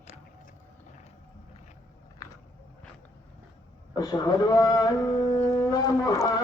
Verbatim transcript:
أشهد أن محمد